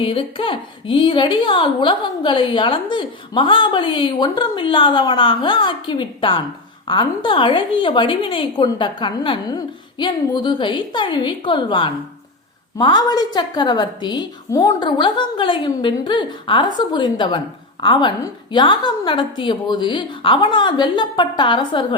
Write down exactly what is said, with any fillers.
இருக்க ஈரடியால் உலகங்களை அளந்து மகாபலியை ஒன்றுமில்லாதவனாக ஆக்கிவிட்டான். அந்த அழகிய வடிவினை கொண்ட கண்ணன் என் முதுகை தழுவி கொள்வான். மாவலி சக்கரவர்த்தி மூன்று உலகங்களையும் வென்று அரசு புரிந்தவன். அவன் யாகம் நடத்திய போது அவனால் வெல்லப்பட்ட அரசர்கள்